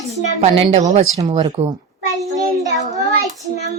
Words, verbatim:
పన్నెండవ వచనము వరకు. పన్నెండవ వచనం